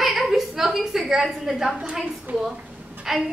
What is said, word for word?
might not be smoking cigarettes in the dump behind school, and